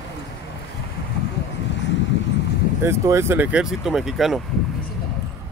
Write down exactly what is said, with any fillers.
Esto es el ejército mexicano.